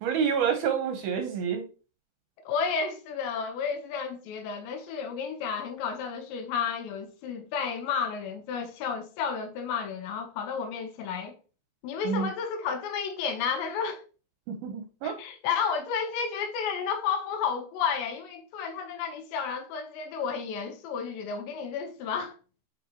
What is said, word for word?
不利于我的生物学习。我也是的，我也是这样觉得。但是我跟你讲，很搞笑的是，他有一次在骂了人，在笑笑着在骂人，然后跑到我面前来，你为什么这次考这么一点呢？他说，然后我突然之间觉得这个人的画风好怪呀，因为突然他在那里笑，然后突然之间对我很严肃，我就觉得我跟你认识吗？